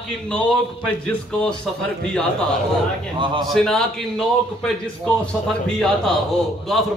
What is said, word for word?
की नोक पे जिसको सफर भी आता हो, सिना की नोक पे जिसको सफर भी आता हो, दुआ